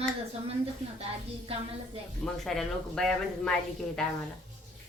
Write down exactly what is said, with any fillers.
माझा संबंधच नव्हता, आजी कामालाच जायची. मग साऱ्या लोक बाया म्हणतात माझी की टायमाला